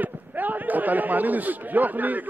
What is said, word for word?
Ο Καλιχμανίδης διώχνει